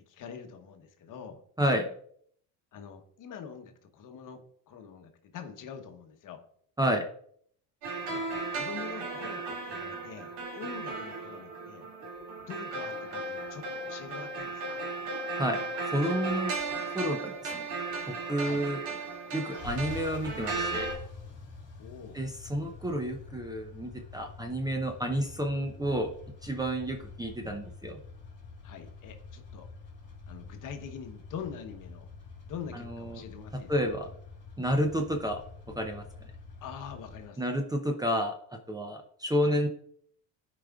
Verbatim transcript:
聞かれると思うんですけど、はい。あの、今の音楽と子供の頃の音楽って多分違うと思うんですよ。はい。で、子供の頃と比べて、音楽の好みってどう変わったかっていうのをちょっと教えてもらっていいですか？はい。子供の頃がですね、はい。僕、よくアニメを見てまして、おお。で、その頃よく見てたアニメのアニソンを一番よく聞いてたんですよ。はい。え、ちょっと、あの、具体的にどんなアニメの、どんなあ曲か教えの、てもらっていいですか？例えば、ナルトとか分かりますかね？ああ、わかります。ナルトとか、あとは少はい。年